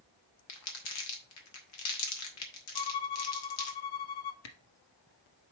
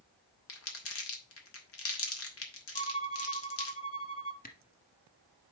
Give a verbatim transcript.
(no speech)